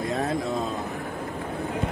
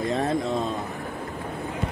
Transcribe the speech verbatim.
Ayan, oh.